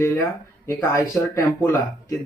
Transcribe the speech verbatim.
एका आयशर टेम्पोला ते